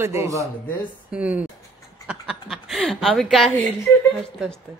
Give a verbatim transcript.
বাংলাদেশ। আমি কাহিল হাসতে হাসতে